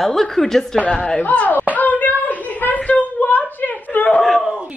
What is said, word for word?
Look who just arrived. Oh, oh no, he has to watch it. No.